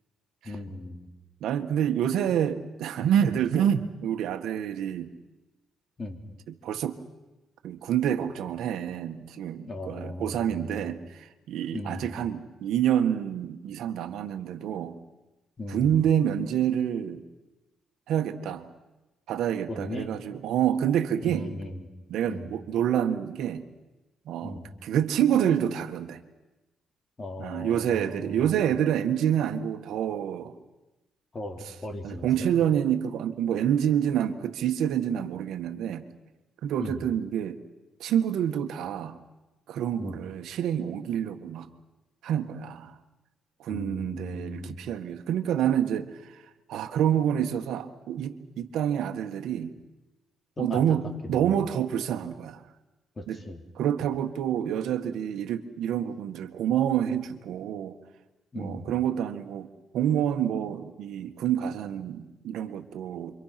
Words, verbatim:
음, 나는 근데 요새 애들도 우리 아들이 음. 이제 벌써 그 군대 걱정을 해. 지금 어, 고삼인데 이 아직 음, 한 이 년 이상 남았는데도 군대 음, 면제를 해야겠다. 받아야겠다. 본인이? 그래가지고 어 근데 그게 음, 내가 뭐- 음, 놀란 게 어, 음, 그 친구들도 다 그런데. 아, 요새 애들이, 요새 어, 애들은 엠지는 아니고 더, 더 어리지, 그치? 공칠 년이니까 뭐 엠지인지는 그 뒷세대인지는 난 모르겠는데, 근데 어쨌든 음, 이게 친구들도 다 그런 음, 거를 실행에 옮기려고 막 하는 거야. 군대를 음, 기피하기 위해서. 그러니까 나는 이제, 아, 그런 부분에 있어서 이, 이 땅의 아들들이 어, 좀 너무, 안타깝기도 너무 하고, 더 불쌍한 거야. 근데 그치. 그렇다고 또 여자들이 이를, 이런 부분들 고마워해주고, 뭐 그런 음, 것도 아니고, 공무원 뭐, 이 군 가산 이런 것도